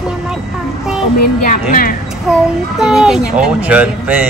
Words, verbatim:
Ôm miên giặt nè. Ôi trơn phê.